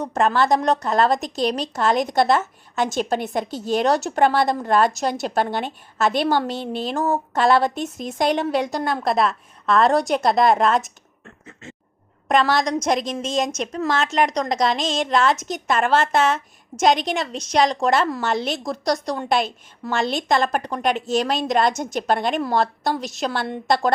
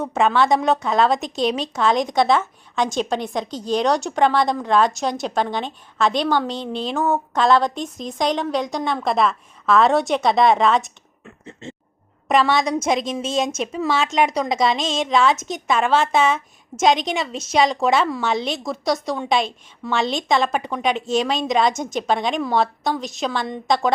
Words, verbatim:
ప్రమాదంలో కళావతికి ఏమీ కాలేదు కదా అని చెప్పనేసరికి ఏ రోజు ప్రమాదం రాజు అని చెప్పాను. కానీ అదే మమ్మీ, నేను కళావతి శ్రీశైలం వెళ్తున్నాం కదా, ఆ రోజే కదా రాజ్ ప్రమాదం జరిగింది అని చెప్పి మాట్లాడుతుండగానే రాజ్కి తర్వాత జరిగిన విషయాలు కూడా మళ్ళీ గుర్తొస్తూ ఉంటాయి. మళ్ళీ తల పట్టుకుంటాడు. ఏమైంది రాజ్ అని చెప్పాను. కానీ మొత్తం విషయం అంతా కూడా